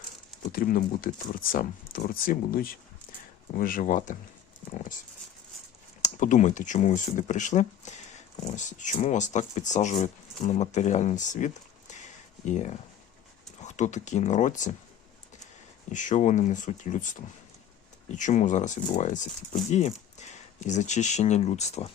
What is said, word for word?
потрібно бути творцем. Творці будуть виживати. Ось. Подумайте, чому ви сюди прийшли. Ось. Чому вас так підсаджують на матеріальний світ. І хто такі народці. І що вони несуть людству. І чому зараз відбуваються ці події і зачищення людства.